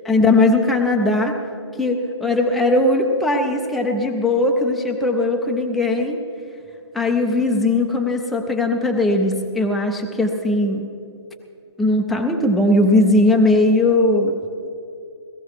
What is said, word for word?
Ainda mais no Canadá, que era, era o único país que era de boa, que não tinha problema com ninguém. Aí o vizinho começou a pegar no pé deles. Eu acho que assim, não tá muito bom. E o vizinho é meio